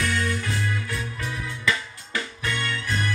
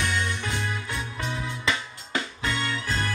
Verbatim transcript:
(no speech)